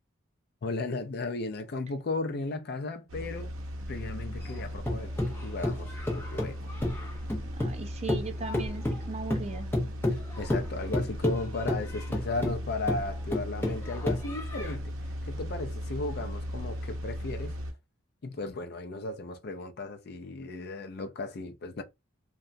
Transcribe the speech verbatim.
Hola Nata, bien, acá un poco aburrido en la casa, pero previamente quería proponerte que jugáramos un juego. Ay, sí, yo también estoy como aburrida. Exacto, algo así como para desestresarnos, para activar la mente, algo así diferente. ¿Qué te parece si jugamos como qué prefieres? Y pues bueno, ahí nos hacemos preguntas así eh, locas y pues nada.